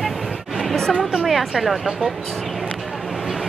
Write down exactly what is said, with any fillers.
Gusto mong tumaya sa Lotto, Pops?